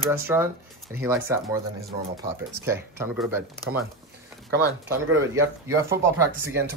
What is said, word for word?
restaurant, and he likes that more than his normal puppets. Okay, time to go to bed. Come on. Come on, time to go to bed. You have, you have football practice again tomorrow.